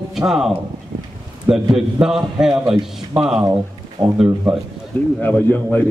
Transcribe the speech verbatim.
town that did not have a smile on their face. I do have a young lady